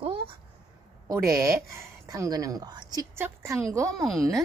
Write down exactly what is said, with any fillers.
먹고 오래 담그는 거, 직접 담궈 먹는